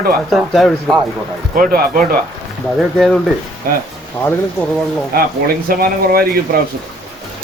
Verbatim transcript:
മഴയൊക്കെ ആയതുകൊണ്ട് ആളുകൾ കുറവാണല്ലോ. ആ പോളിംഗ് ശതമാനം കുറവായിരിക്കും ഇപ്രാവശ്യം.